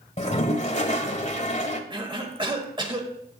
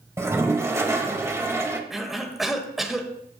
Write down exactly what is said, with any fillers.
(no speech)